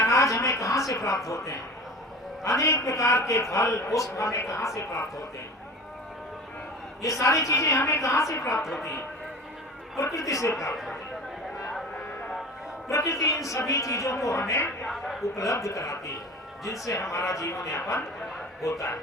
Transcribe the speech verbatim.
अनाज हमें कहाँ से प्राप्त होते हैं, अनेक प्रकार के फल पुष्प हमें कहाँ से प्राप्त होते हैं, ये सारी चीजें हमें कहाँ से प्राप्त होती हैं? प्रकृति से प्राप्त होती है। प्रकृति इन सभी चीजों को हमें उपलब्ध कराती है जिनसे हमारा जीवन यापन होता है।